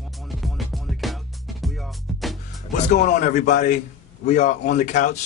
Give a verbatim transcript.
On, on, on the couch. We are. What's going on, everybody? We are on the couch.